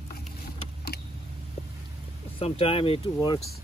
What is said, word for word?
Sometimes it works